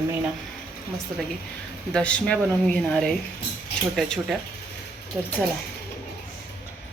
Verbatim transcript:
मी ना मस्तपैकी दशम्या बनवून घेणार आहे छोट्या छोट्या. तर चला